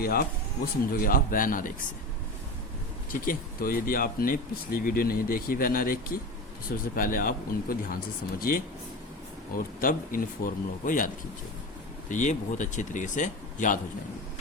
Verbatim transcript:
आप वो समझोगे आप वैन आरेख से। ठीक है, तो यदि आपने पिछली वीडियो नहीं देखी वैन आरेख की तो सबसे पहले आप उनको ध्यान से समझिए और तब इन फॉर्मूलों को याद कीजिए, तो ये बहुत अच्छे तरीके से याद हो जाएंगे।